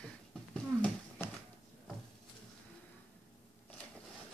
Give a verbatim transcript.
(no speech)